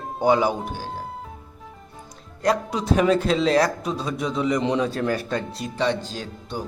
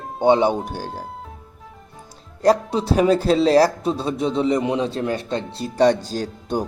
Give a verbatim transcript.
All out হয়ে যায়। একটু থেমে খেললে, একটু ধৈর্য ধরলে মনে হচ্ছে ম্যাচটা জিতা যেত।